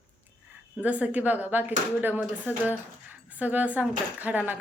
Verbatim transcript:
जसं की बघा बाकीच्या व्हिडिओमध्ये सगळं सगळं सांगतात खडा ना